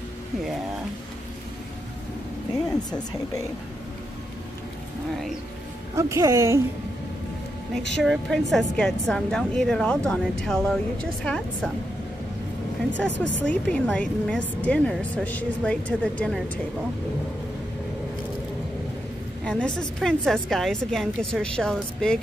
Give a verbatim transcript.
Yeah. Dan says, hey, babe. All right. Okay. Make sure Princess gets some. Don't eat it all, Donatello. You just had some. Princess was sleeping late and missed dinner, so she's late to the dinner table. And this is Princess, guys, again, because her shell is big